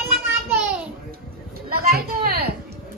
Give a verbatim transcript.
लगाते हैं लगाते हैं